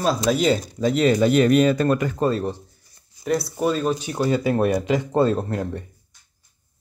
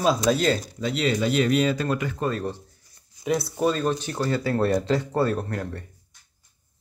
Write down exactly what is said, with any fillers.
Más, la Y, la Y, la Y, bien, ya tengo tres códigos. Tres códigos, chicos, ya tengo ya. Tres códigos, miren, ve.